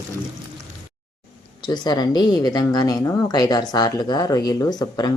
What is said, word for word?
చూసారండి, ఈ విధంగా నేను ఒక ఐదారు సార్లుగా రొయ్యలు శుభ్రంగా